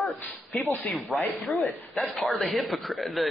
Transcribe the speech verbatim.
works. People see right through it. That's part of the hypocrite. The